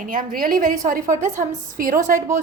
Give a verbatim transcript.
I'm really very sorry for this. हम स्फीरोसाइट बोल